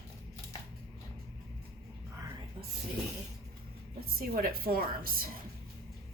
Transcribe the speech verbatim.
All right, let's see. Let's see what it forms.